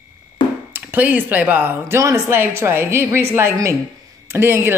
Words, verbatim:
Please play ball. Join the slave trade. Get rich like me. And then get a